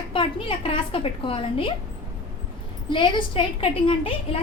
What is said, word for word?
పార్ట్ని ఇలా క్రాస్గా పెట్టుకోవాలండి. లేదు స్ట్రైట్ కటింగ్ అంటే ఇలా